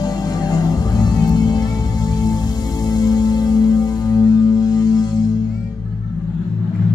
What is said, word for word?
(no speech)